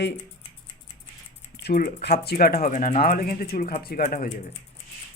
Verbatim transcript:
চুল খাপচি কাটা হবে না, না হলে কিন্তু চুল খাপচি কাটা হয়ে যাবে।